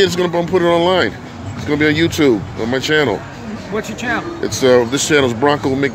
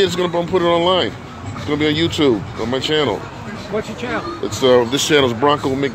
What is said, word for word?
It's gonna I'm put it online. It's gonna be on YouTube on my channel. What's your channel? It's uh this channel is Bronco Mc